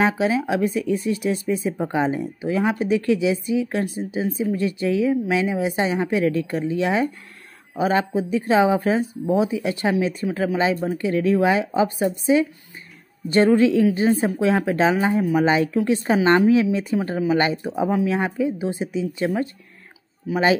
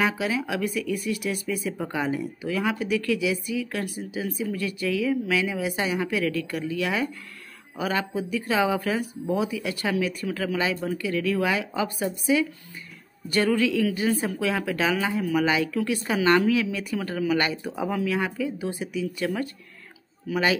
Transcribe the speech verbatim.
ना करें। अब इसे इसी स्टेज पे इसे पका लें। तो यहाँ पे देखिए जैसी कंसिस्टेंसी मुझे चाहिए मैंने वैसा यहाँ पे रेडी कर लिया है और आपको दिख रहा होगा फ्रेंड्स बहुत ही अच्छा मेथी मटर मलाई बन के रेडी हुआ है। अब सबसे ज़रूरी इंग्रेडिएंट्स हमको यहाँ पे डालना है मलाई, क्योंकि इसका नाम ही है मेथी मटर मलाई। तो अब हम यहाँ पे दो से तीन चम्मच मलाई